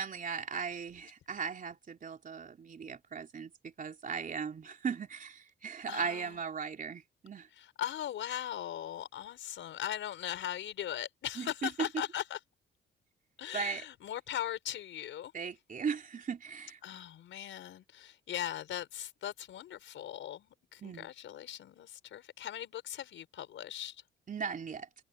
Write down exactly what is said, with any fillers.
Finally, I, I I have to build a media presence because I am I am Oh. a writer. Oh, wow. Awesome. I don't know how you do it. But More power to you. thank you. Oh, man. Yeah, that's that's wonderful. Mm. Congratulations, that's terrific. How many books have you published? None yet.